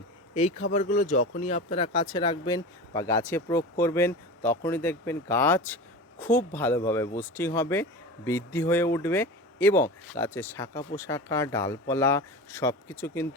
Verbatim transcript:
এই খাবারগুলো যখনই আপনারা কাছে রাখবেন বা গাছে প্রয়োগ করবেন তখনই দেখবেন গাছ খুব ভালোভাবে বুস্টিং হবে, বৃদ্ধি হয়ে উঠবে এবং গাছের শাখা পোশাখা ডালপালা সব কিছু কিন্তু